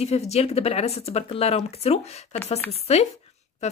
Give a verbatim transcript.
الخفاف ديالك. دابا العراسات تبارك الله راهم كثروا في هذا فصل الصيف،